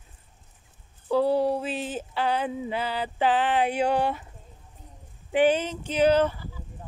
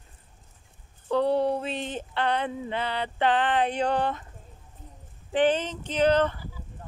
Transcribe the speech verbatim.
Uwian na tayo. Thank you.